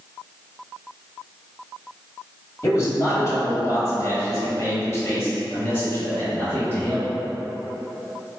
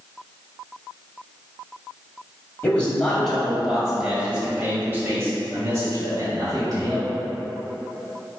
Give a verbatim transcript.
It was not a jumble of dots and dashes conveying through space a message that meant nothing to him.